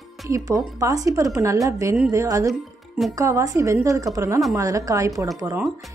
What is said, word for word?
இப்போது பாசிப்பருப்பு நல்லா வெந்து அது முக்கால்வாசி வெந்ததுக்கப்புறம் தான் நம்ம அதில் காய் போட போகிறோம்.